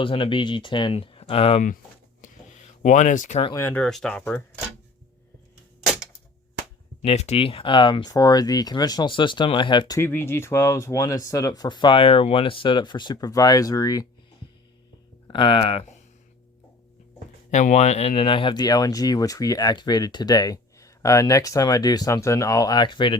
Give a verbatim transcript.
in a B G ten. Um, one is currently under a stopper. Nifty. Um, for the conventional system, I have two B G twelves. One is set up for fire. One is set up for supervisory. Uh, and one, and then I have the L N G, which we activated today. Uh, next time I do something, I'll activate a